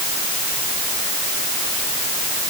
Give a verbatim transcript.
(no speech)